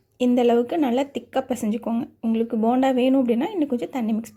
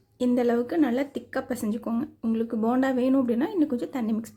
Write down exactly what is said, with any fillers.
இந்த அளவுக்கு நல்லா திக்காக பிசைஞ்சுக்கோங்க. உங்களுக்கு போண்டா வேணும் அப்படின்னா இன்னும் கொஞ்சம் தண்ணி மிக்ஸ்